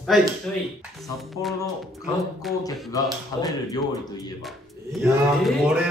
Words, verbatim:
はい。札幌の観光客が食べる料理といえば。いやー、これ